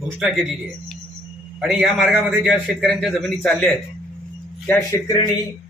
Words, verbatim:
घोषणा केलेली आहे. आणि या मार्गामध्ये ज्या शेतकऱ्यांच्या जमिनी चालल्या आहेत त्या शेतकऱ्यांनी